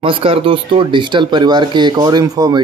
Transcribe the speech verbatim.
नमस्कार दोस्तों, डिजिटल परिवार के एक और इन्फॉर्मेटिव